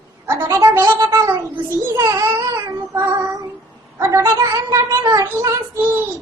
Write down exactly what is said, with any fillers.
অ দদাইদেউ বেলেগ এটা লৈ গুচি যাম কয় অ দদাইদেউ আণ্ডাৰপেনৰ ইলাষ্টিক